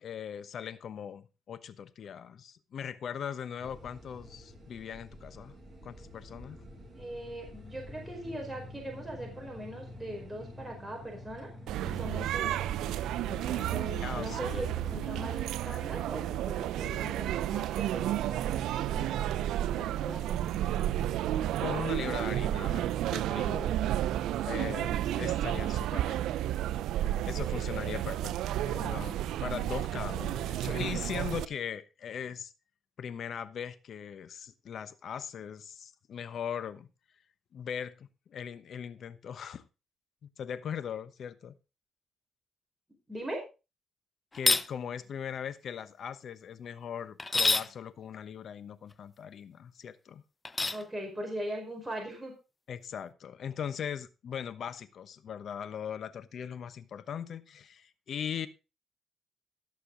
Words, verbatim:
eh, salen como ocho tortillas. ¿Me recuerdas de nuevo cuántos vivían en tu casa? ¿Cuántas personas? Eh, yo creo que sí, o sea, queremos hacer por lo menos de dos para cada persona. Como no sé si es más una libra de harina. Eh, estaría súper. Eso funcionaría perfecto. Para dos cada uno. Y siendo que es primera vez que las haces, mejor ver el, el intento. ¿Estás de acuerdo, cierto? Dime. Que como es primera vez que las haces, es mejor probar solo con una libra y no con tanta harina, ¿cierto? Ok, por si hay algún fallo. Exacto. Entonces, bueno, básicos, ¿verdad? Lo, la tortilla es lo más importante. Y